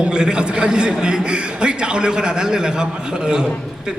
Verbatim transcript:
เลยนะครับสิบเก้า ยี่สิบนี้เฮ้ยจะเอาเร็วขนาดนั้นเลยเหรอครับเออ